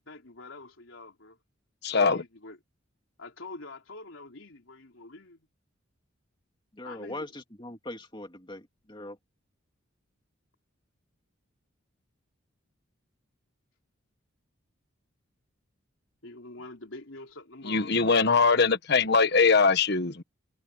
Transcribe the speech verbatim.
Thank you, bro. That was for y'all, bro. Solid. I told y'all, I told him that was easy, bro. He was gonna leave. Daryl, why is this the wrong place for a debate, Daryl? You want to debate me on something tomorrow? You you went hard in the paint like A I shoes.